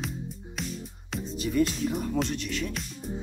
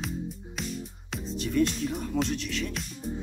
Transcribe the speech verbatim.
Tak z dziewięć kilo, może dziesięć.